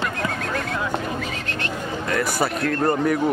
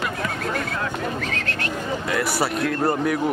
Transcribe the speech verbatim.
Essa aqui, meu amigo,